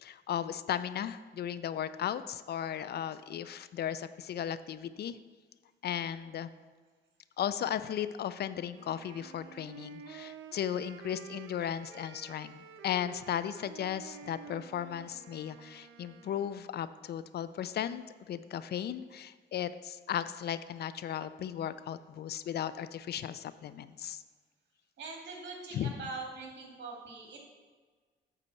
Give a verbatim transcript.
of stamina during the workouts, or uh, if there's a physical activity. And also, athletes often drink coffee before training to increase endurance and strength. And studies suggest that performance may improve up to twelve percent with caffeine. It acts like a natural pre workout boost without artificial supplements. And the good thing about drinking coffee, it